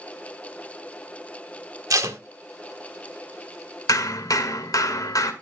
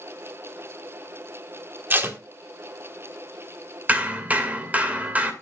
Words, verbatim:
(no speech)